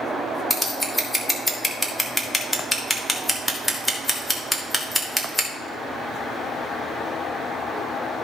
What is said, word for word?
(no speech)